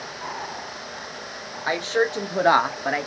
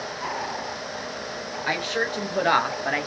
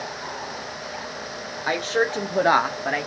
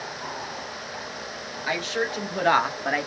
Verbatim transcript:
I have shirts and put off, but I